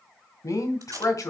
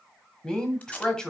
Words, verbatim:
mean treachery.